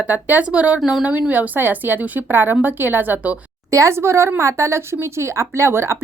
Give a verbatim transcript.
जातात। त्याचबरोबर नवनवीन व्यवसायास या दिवशी प्रारंभ केला जातो। त्याचबरोबर माता लक्ष्मीची आपल्यावर